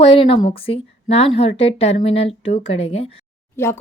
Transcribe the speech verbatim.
ಕ್ವೈರಿನ ಮುಗಿಸಿ ನಾನು ಹೊರಟೆ ಟರ್ಮಿನಲ್ ಟೂ ಕಡೆಗೆ. ಯಾಕೋ